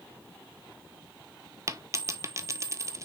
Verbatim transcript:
(no speech)